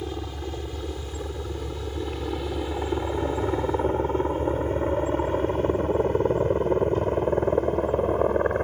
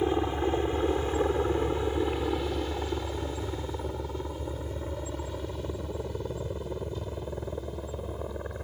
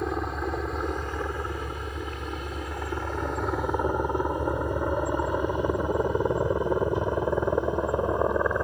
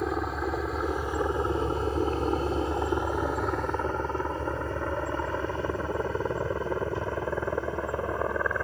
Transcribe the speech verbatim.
(no speech)